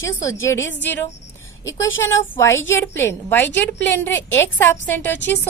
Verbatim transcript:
So Z is zero. Equation of Y Z plane Y Z plane रे x absent अछि सो